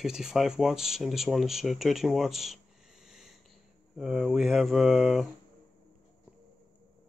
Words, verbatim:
fifty-five watts, and this one is uh, thirteen watts. Uh, we have a